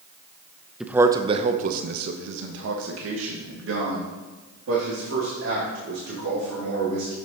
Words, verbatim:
He parts of the helplessness of his intoxication had gone, but his first act was to call for more whiskey.